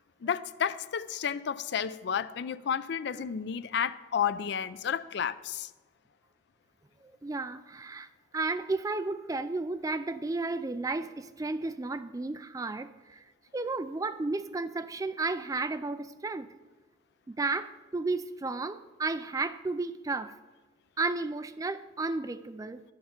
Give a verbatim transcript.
That's that's the strength of self-worth when your confidence doesn't need an audience or a claps. Yeah. And if I would tell you that the day I realized strength is not being hard, so you know what misconception I had about strength? That to be strong, I had to be tough, unemotional, unbreakable.